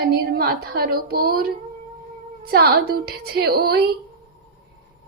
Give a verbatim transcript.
রানীর মাথার ওপর চাঁদ উঠেছে ওই